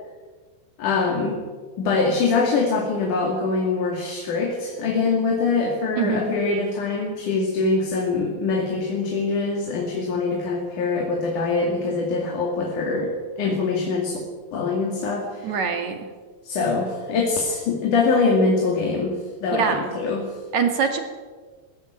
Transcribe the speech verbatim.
Um, but she's actually talking about going more strict again with it for mm-hmm. a period of time. She's doing some medication changes, and she's wanting to kind of pair it with the diet because it did help with her inflammation and swelling and stuff. Right. So it's definitely a mental game that yeah. we're into. And such